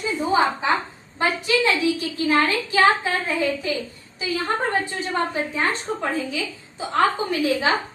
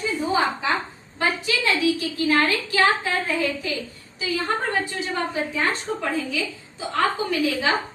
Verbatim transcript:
दो आपका, बच्चे नदी के किनारे क्या कर रहे थे। तो यहाँ पर बच्चों जब आप गद्यांश को पढ़ेंगे तो आपको मिलेगा